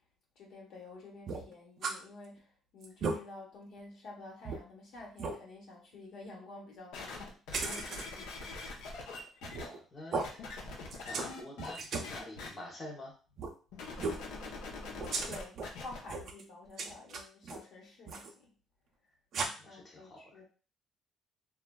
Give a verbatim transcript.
这边北欧这边便宜，因为你就知道冬天晒不到太阳，那么夏天肯定想去一个阳光比较大。那法国哪里？马赛吗？对，靠海的地方，我想找一个小城市就行。那是挺好的。